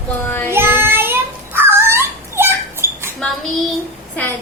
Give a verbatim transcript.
One. Mommy, Santa.